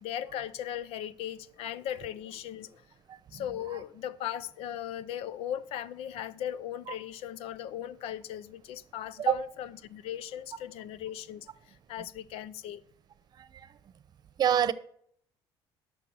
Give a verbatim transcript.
their cultural heritage and the traditions. So the past, uh, their own family has their own traditions or the own cultures, which is passed down from generations to generations, as we can say. Yeah,